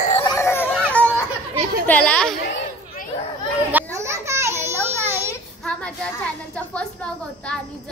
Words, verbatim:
चला hello guys, हा माझ्या चॅनलचा फर्स्ट ब्लॉग होता आणि